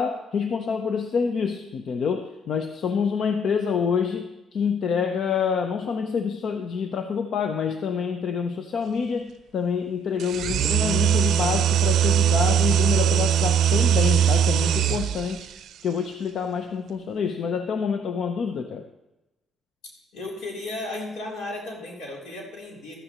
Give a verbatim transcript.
responsável por esse serviço, entendeu? Nós somos uma empresa hoje que entrega não somente serviço de tráfego pago, mas também entregamos social media, também entregamos um treinamento básico para te ajudar no número pelo WhatsApp também, tá? Que é muito importante, que eu vou te explicar mais como funciona isso. Mas até o momento, alguma dúvida, cara? Eu queria entrar na área também, cara. Eu queria aprender